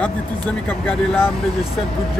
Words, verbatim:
Api tout zami kap gade la, mbe de set good job.